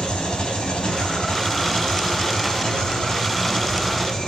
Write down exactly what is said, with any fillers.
(no speech)